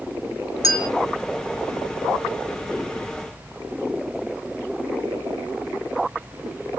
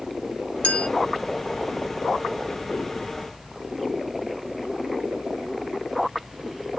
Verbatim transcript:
(no speech)